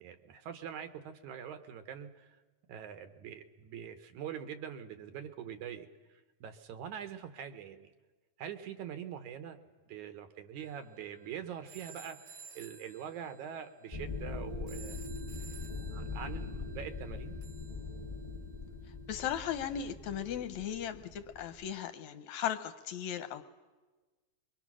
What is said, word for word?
يعني ما يحصلش ده معاكِ وفي نفس الوج الوقت المكان آآ ب بيف مؤلم جدًا بالنسبة لِك وبيضايقِك، بس هو أنا عايز أفهم حاجة يعني، هل في تمارين معيّنة ب لمّا بتعمليها ب بيظهر فيها بقى ال الوجع ده بشدة و عن عن باقي التمارين؟ بصراحة يعني التمارين اللي هي بتبقى فيها يعني حركة كتير أو